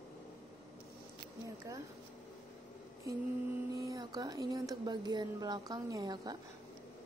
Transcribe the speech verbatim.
Ya kak, ini ya kak, ini untuk bagian belakangnya ya kak.